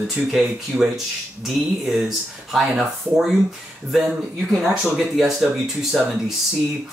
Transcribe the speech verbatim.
the two K Q H D is high enough for you, then you can actually get the S W two seventy C